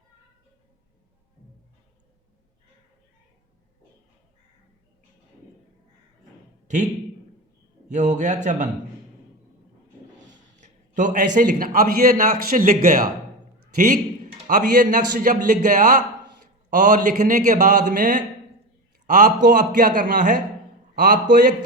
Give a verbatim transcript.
ठीक, ये हो गया चमन। तो ऐसे लिखना। अब ये नक्श लिख गया, ठीक। अब ये नक्श जब लिख गया और लिखने के बाद में आपको अब क्या करना है, आपको एक